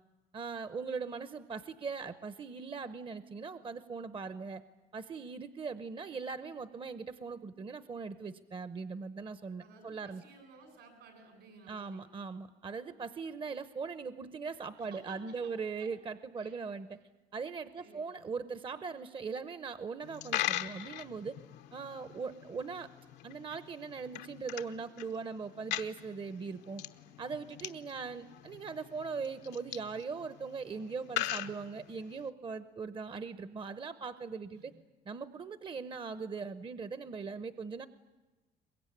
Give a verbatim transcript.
ஆ உங்களோட மனசு பசிக்க பசி இல்ல அப்படின்னு நெனச்சீங்கன்னா, உட்காந்து ஃபோன பாருங்க. பசி இருக்கு அப்டின்னா, எல்லாருமே மொத்தமா என்கிட்ட ஃபோன குடுத்துருங்க. நான் ஃபோன எடுத்து வச்சுப்பேன் அப்டின்ற மாரி தான் நான் சொன்னேன். அதாவது சொல்ல பசி ஆரம்பிச்சேன். இருந்தாலும் சாப்பாடு அப்படிங்கிற மாதிரி. ஆமா, ஆமா. அதாவது பசி இருந்தா இல்ல, ஃபோன நீங்க குடுத்தீங்கன்னா சாப்பாடு. அந்த ஒரு கட்டுப்பாடுக்கு நான் வந்துட்டேன். அதே நேரத்தில ஃபோன ஒருத்தர் சாப்பிட ஆரம்பிச்சுட்டா எல்லாருமே நான் ஒண்ணா தான் உட்காந்து சாப்பிடுவோம். அப்டின்னும்போது, ஆ ஒ ஒண்ணா அந்த நாளைக்கு என்ன நடந்துச்சுன்றத ஒண்ணா குழுவா நம்ம உட்காந்து பேசுறது எப்டி இருக்கும்? அத விட்டுட்டு நீங்க நீங்க அந்த ஃபோன உபயோகிக்கும்போது யாரையோ ஒருத்தவங்க எங்கேயோ உட்காந்து சாப்பிடுவாங்க. எங்கேயோ உக்கா ஒருத்தன் ஆடிட்டு இருப்பான். அதெல்லாம் பார்க்கறத விட்டுட்டு, நம்ம குடும்பத்தில என்ன ஆகுது? அப்டின்றத நம்ம எல்லாருமே கொஞ்ச நாள்